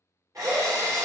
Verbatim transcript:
(no speech)